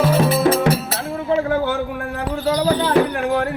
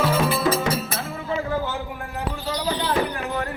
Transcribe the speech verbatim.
నలుగురు కొడుకులు కోరుకున్నది నలుగురు తోడబట్ట ఆడపిల్లలు కోరింది